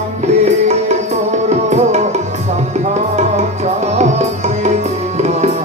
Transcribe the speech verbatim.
(no speech)